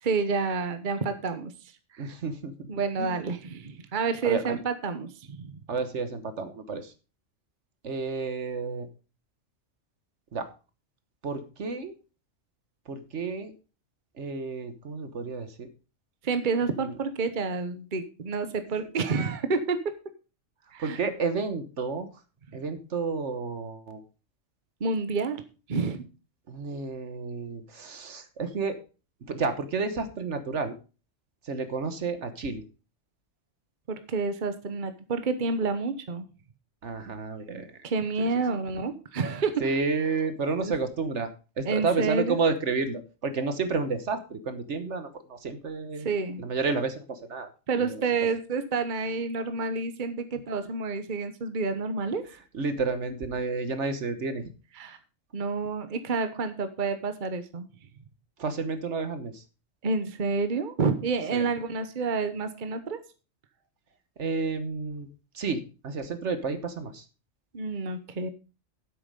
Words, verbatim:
Sí, ya, ya empatamos. Bueno, dale. A ver si A ver, a, desempatamos. a ver si desempatamos, me parece. Eh, ya. ¿Por qué? ¿Por qué? eh, ¿cómo se podría decir? Si empiezas por por qué, ya di- no sé por qué. ¿Por qué evento? Evento. Mundial. eh, es que. Ya, ¿por qué desastre natural se le conoce a Chile? Porque desastre nat- porque tiembla mucho. Ajá, bien. Qué Sí, sí, miedo, sí. ¿no? Sí, pero uno se acostumbra. Es- ¿En Estaba pensando en serio? cómo describirlo, porque no siempre es un desastre. Cuando tiembla, no, no siempre, la Sí. mayoría de las veces no pasa nada, Pero pero sí pasa. ustedes están ahí normal y sienten que todo se mueve y siguen sus vidas normales. Literalmente, nadie, ya nadie se detiene. No, ¿y cada cuánto puede pasar eso? Fácilmente una vez al mes. ¿En serio? ¿Y en Sí. algunas ciudades más que en otras? Em, sí, hacia el centro del país pasa más. Mm, ok.